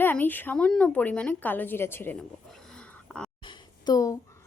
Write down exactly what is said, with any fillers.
আমি সামান্য পরিমাণে কালো জিরা ছেড়ে নেব। তো